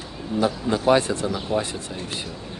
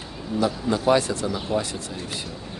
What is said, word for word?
наквасятся, наквасятся и все.